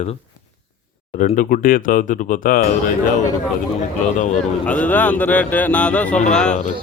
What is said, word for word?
ரெண்டு குட்டியை தவிர்த்துட்டு பார்த்தா அவரேஜாக ஒரு பதிமூணு கிலோ தான் வரும். அதுதான் அந்த ரேட்டு. நான் அதான் சொல்கிறேன்.